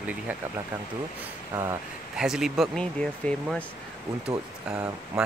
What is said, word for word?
Boleh lihat kat belakang tu, uh, Hazleberg ni dia famous untuk uh,